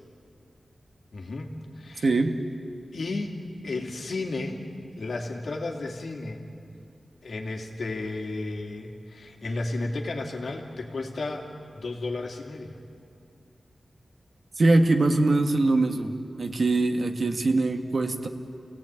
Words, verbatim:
Uh-huh. Sí. Y el cine, las entradas de cine en este en la Cineteca Nacional te cuesta dos dólares y medio. Sí, aquí más o menos es lo mismo. Aquí, aquí el cine cuesta